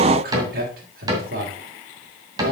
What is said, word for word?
all contact and the product.